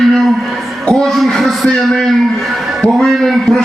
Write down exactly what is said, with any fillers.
Кожен християнин повинен